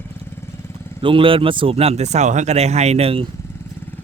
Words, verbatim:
ลุงเลิศมาสูบน้ำแต่เช้าหั้นก็ได้ไฮหนึ่ง